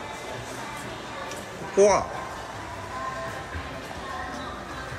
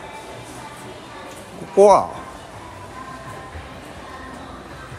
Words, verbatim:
哇！